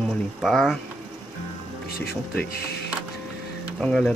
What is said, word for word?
Vamos limpar. PlayStation três. Então, galera,